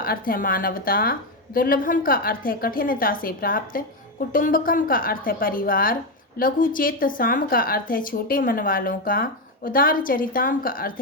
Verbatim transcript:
अर्थ है मानवता, दुर्लभम का अर्थ है कठिनता से प्राप्त, कुटुंबकम का अर्थ है परिवार, लघु चेत साम का अर्थ है छोटे मन वालों का, उदार चरिताम का अर्थ